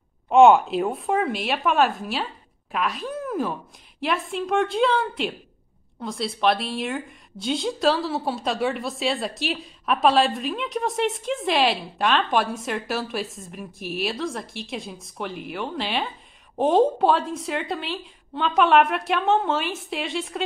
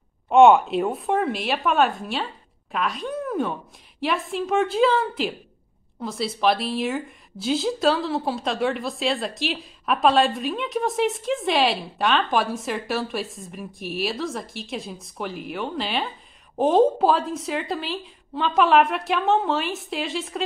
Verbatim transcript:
Ó, eu formei a palavrinha carrinho. E assim por diante. Vocês podem ir digitando no computador de vocês aqui a palavrinha que vocês quiserem, tá? Podem ser tanto esses brinquedos aqui que a gente escolheu, né? Ou podem ser também uma palavra que a mamãe esteja escrevendo.